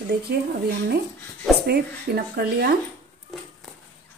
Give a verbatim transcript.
तो देखिए अभी हमने इस पर पिन अप कर लिया है।